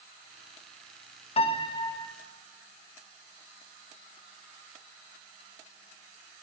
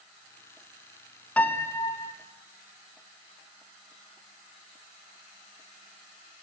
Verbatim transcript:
(no speech)